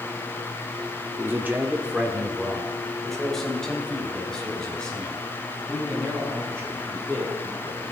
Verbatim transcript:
It was a jagged fragment of rock, which rose some ten feet above the surface of the sand, leaving a narrow aperture and big.